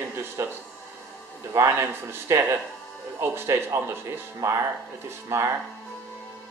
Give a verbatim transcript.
Dus dat de waarneming van de sterren ook steeds anders is, maar het is maar